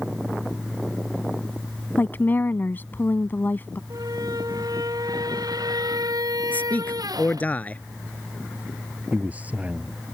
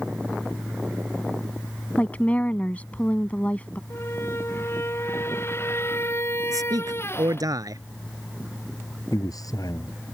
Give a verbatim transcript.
Like mariners pulling the lifeboat. Speak or die. He was silent.